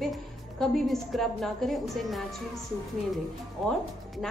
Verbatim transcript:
पे कभी भी स्क्रब ना करें, उसे नेचुरली सूखने दें और